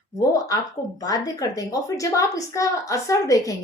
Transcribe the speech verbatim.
वो आपको बाध्य कर देंगे। और फिर जब आप इसका असर देखेंगे